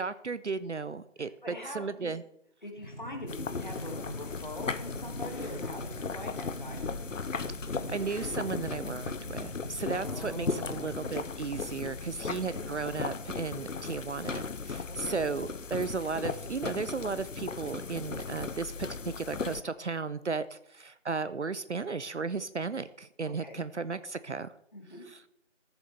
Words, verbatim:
doctor did know it, But but some how of did the did you find him? Did you have a referral from somebody, or how did you find that guy? I knew someone that I worked with, so that's what makes it a little bit easier because he had grown up in Tijuana. So there's a lot of, you know, there's a lot of people in uh, this particular coastal town that uh, were Spanish, were Hispanic, and had Okay. come from Mexico. Mhm.